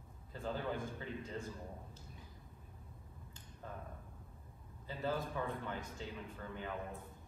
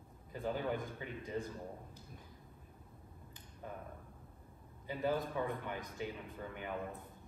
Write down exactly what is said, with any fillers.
because otherwise it's pretty dismal. Uh, and that was part of my statement for a meow wolf.